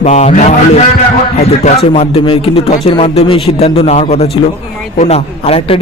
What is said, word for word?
বা না হলে হয়তো টসের মাধ্যমে, কিন্তু টসের মাধ্যমেই সিদ্ধান্ত নেওয়ার কথা ছিল। ও না, আর একটা